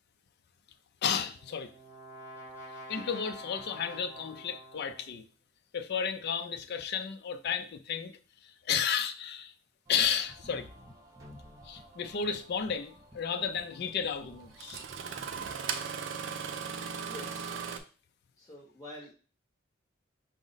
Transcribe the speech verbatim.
Sorry. Introverts also handle conflict quietly, preferring calm discussion or time to think. Sorry. Before responding rather than heated arguments. Yes. So while